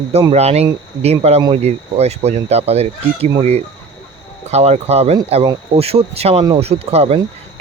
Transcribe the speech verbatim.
একদম রানিং ডিম পাড়া মুরগির বয়স পর্যন্ত আপনাদের কী কী মুরগি খাবার খাওয়াবেন এবং ওষুধ সামান্য ওষুধ খাওয়াবেন